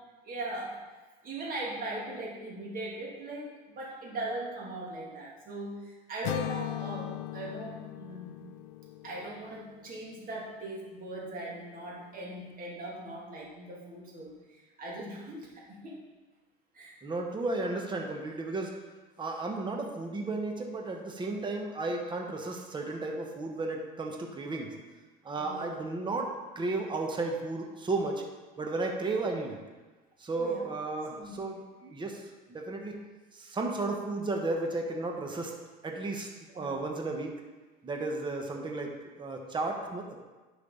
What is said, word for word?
Yeah, even I try to like imitate it, like, but it doesn't come out like that. So I don't know. Uh, I don't. mm, I don't want to change that taste buds and not end end up not liking the food. So I just don't like. No, true. I understand completely because uh, I'm not a foodie by nature, but at the same time, I can't resist certain type of food when it comes to cravings. Uh, I do not crave outside food so much, but when I crave, I need it. Oh So, yeah, uh, same. so yes, definitely, some sort of foods are there which I cannot resist at least uh, once in a week. That is uh, something like uh, chaat.